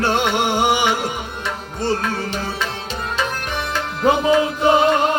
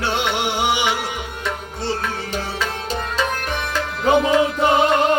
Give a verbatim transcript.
গুলমুট